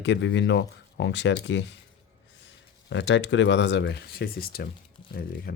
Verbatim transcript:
এর বিভিন্ন অংশে আর কি টাইট করে বাঁধা যাবে সেই সিস্টেম। এই যে এখানে